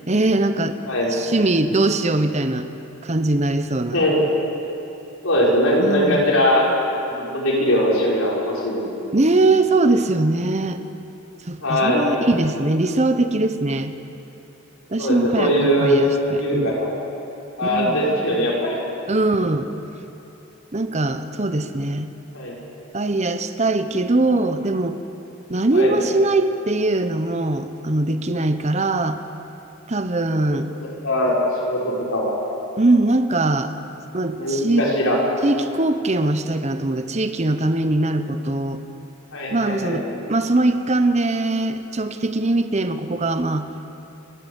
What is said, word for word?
えー、なんかはい。趣味どうしようみたいな感じになりそうな。そうですね。な何かしらできるような趣味が欲しいですね。ねえ、そうですよね。そっか、それはいいですね。理想的ですね。私そうですね。そうもカヤックいやしたい。ううん。豊かな。ああ、ですよね、やっぱり。うん。なんか、そうですね。はい。バイヤーしたいけど、でも、何もしはい。ないっていうのも、あの、できないから、多分、そういった仕事とかはうん、なんか、まあ、何かし地、ら。地域貢献をしたいかなと思って、地域のためになることを、はいはまあ、あの、その、いはい。まあ、その一環で、長期的に見て、まあ、ここが、まあ、